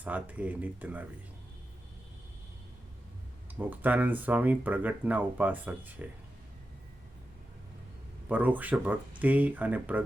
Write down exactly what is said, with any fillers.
સાથે નિત્ય નવી. મુક્તાનંદ સ્વામી પ્રગટના ઉપાસક છે. પરોક્ષ ભક્તિ અને